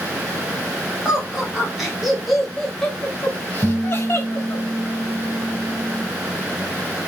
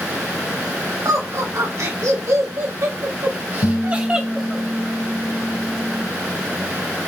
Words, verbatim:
(no speech)